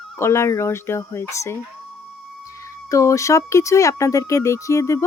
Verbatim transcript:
কলার রস দেওয়া হয়েছে। তো সব কিছুই আপনাদেরকে দেখিয়ে দেব।